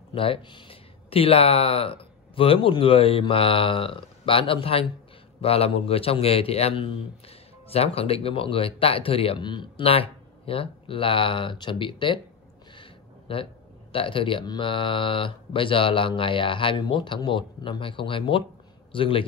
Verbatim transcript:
Đấy. Thì là với một người mà bán âm thanh và là một người trong nghề thì em dám khẳng định với mọi người tại thời điểm này nhé, là chuẩn bị Tết. Đấy. Tại thời điểm uh, bây giờ là ngày hai mươi mốt tháng một năm hai nghìn không trăm hai mươi mốt dương lịch.